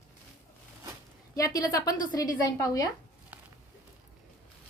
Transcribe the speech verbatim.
यातीलच आपण दुसरी डिझाईन पाहूया.